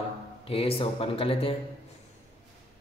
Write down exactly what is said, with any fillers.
ठीक है, इसे ओपन कर लेते हैं।